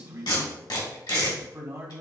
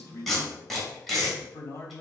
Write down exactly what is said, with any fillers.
Bernard